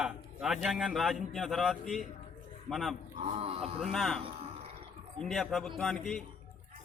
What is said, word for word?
రాజ్యాంగాన్ని రాజించిన తర్వాతకి మన అప్పుడున్న ఇండియా ప్రభుత్వానికి